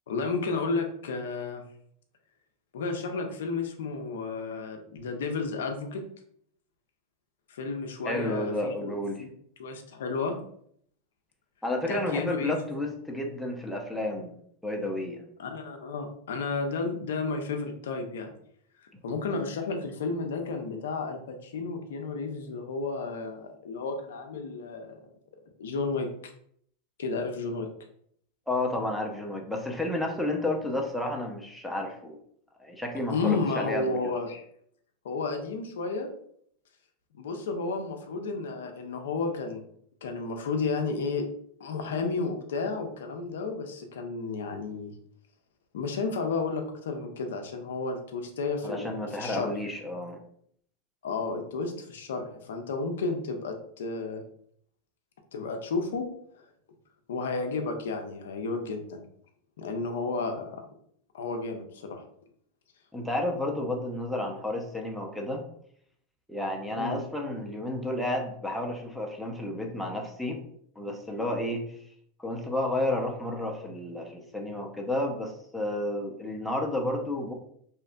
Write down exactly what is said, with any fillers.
والله ممكن اقول لك آه، ممكن اشرح لك فيلم اسمه ذا ديفلز ادفوكيت. فيلم حلو شويه ده، فيه قولولي. فيه تويست حلوه. على فكرة أنا بحب تحكي له ايه؟ البلوت تويست جدا في الأفلام. باي ذا واي. انا اه انا ده ده ماي فيفورت تايب يعني. فممكن ارشح لك الفيلم ده، كان بتاع الباتشينو وكيانو ريفز، اللي هو اللي هو كان عامل آه، جون ويك. كده عارف جون ويك؟ اه طبعا عارف جون ويك، بس الفيلم نفسه اللي انت قلته ده الصراحة أنا مش عارفه. يعني شكلي ما امم اتفرجتش ما عليه قبل كده. هو هو قديم شويه. بص، هو المفروض ان ان هو كان كان المفروض يعني ايه، محامي وبتاع والكلام ده، بس كان يعني مش هينفع بقى اقول لك اكتر من كده عشان هو التويستاية في علشان ال... ما في الشرح. تحرقهوليش اه. اه، التويست في الشرح، فانت ممكن تبقى ت... تبقى تشوفه، وهيعجبك يعني هيعجبك جدا، لان هو هو جامد بصراحة. انت عارف برضو بغض النظر عن حوار السينما وكده، يعني انا امم اصلا اليومين دول قاعد بحاول اشوف افلام في البيت مع نفسي. بس اللي هو ايه، كنت بقى اغير اروح مرة في ال- في السينما وكده، بس آه، النهارده برضو